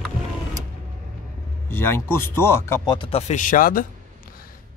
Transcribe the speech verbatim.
Já encostou, ó, a capota tá fechada.